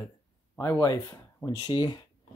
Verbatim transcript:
My wife, when she